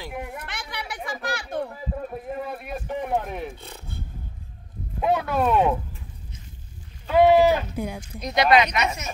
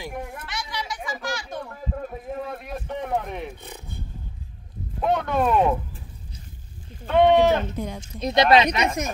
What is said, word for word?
Métranme el zapato. Se lleva diez dólares. Uno. Dos. Espérate. ¿Y usted para atrás?